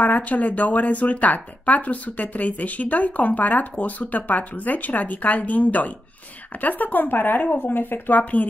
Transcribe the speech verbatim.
Compara cele două rezultate. patru sute treizeci și doi comparat cu o sută patruzeci radical din doi. Această comparare o vom efectua prin